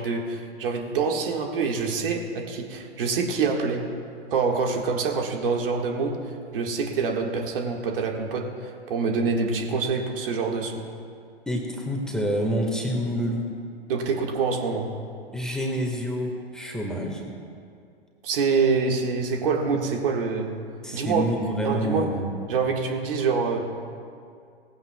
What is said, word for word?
de j'ai envie de danser un peu et je sais à qui je sais qui appeler. Quand, quand je suis comme ça, quand je suis dans ce genre de mood, je sais que t'es la bonne personne, mon pote à la compote, pour me donner des petits conseils pour ce genre de son. Écoute, euh, mon petit loulou le loup. Donc t'écoutes quoi en ce moment? Genesio chômage. C'est c'est c'est quoi le mood? C'est quoi le. C'est le Dis-moi, mood non, vraiment. dis-moi, j'ai envie que tu me dises genre. euh,